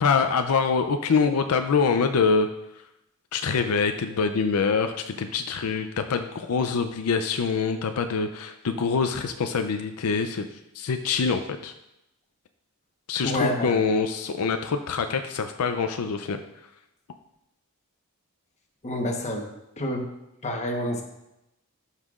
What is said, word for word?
Pas avoir aucune ombre au tableau en mode euh, tu te réveilles, t'es de bonne humeur, tu fais tes petits trucs, t'as pas de grosses obligations, t'as pas de, de grosses responsabilités, c'est, c'est chill en fait. Parce que je trouve Ouais. qu'on s- on a trop de tracas qui servent pas à grand-chose au final. Bon, bah, c'est un peu pareil.